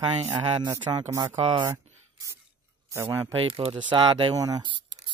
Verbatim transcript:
paint I had in the trunk of my car. But when people decide they want to